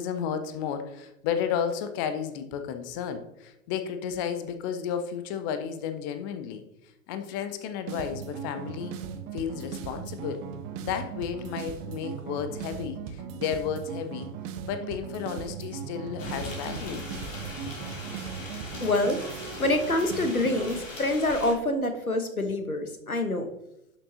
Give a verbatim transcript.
Criticism hurts more, but it also carries deeper concern. They criticize because your future worries them genuinely. And friends can advise, but family feels responsible. That weight might make words heavy, their words heavy, but painful honesty still has value. Well, when it comes to dreams, friends are often that first believers. I know.